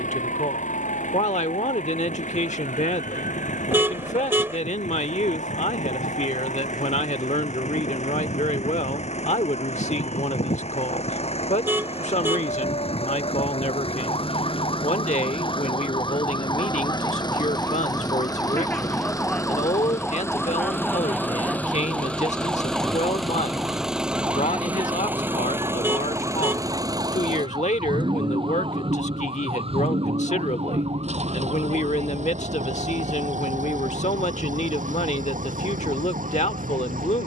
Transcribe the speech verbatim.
to the call. While I wanted an education badly, I confess that in my youth I had a fear that when I had learned to read and write very well, I would receive one of these calls. But for some reason, my call never came. One day, when we were holding a meeting to secure funds for its erection, an old antebellum colored man came a distance of twelve miles and brought in his ox cart a large hog. Two years later, when the work at Tuskegee had grown considerably, and when we were in the midst of a season when we were so much in need of money that the future looked doubtful and gloomy,